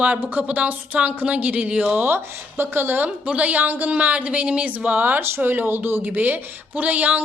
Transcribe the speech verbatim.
var. Bu kapıdan su tankına giriliyor. Bakalım burada yangın merdivenimiz var. Şöyle olduğu gibi. Burada yangın